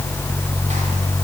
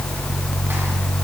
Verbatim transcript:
(no speech)